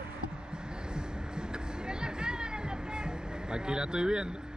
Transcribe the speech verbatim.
Aquí la estoy viendo.